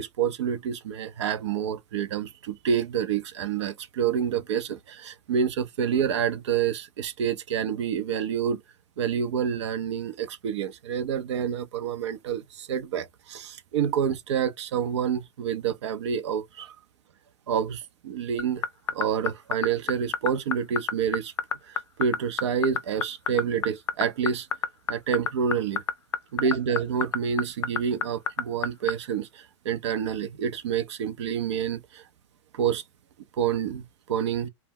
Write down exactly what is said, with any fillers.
responsibilities may have more freedoms to take the risks and the exploring the passion means a failure at this stage can be valued valuable learning experience rather than a permanent setback. In contrast, someone with the family of obsailing or financial responsibilities may prioritize stability, at least uh, temporarily. This does not mean giving up one patience internally. It makes simply mean postponing